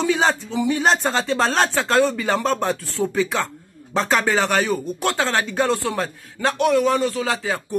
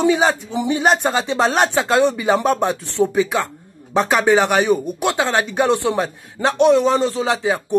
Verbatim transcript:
Milat sakate balat sakayo bilamba batu sopeka bakabela kayo ukota kana digalo sombat na oyo wano zolate ya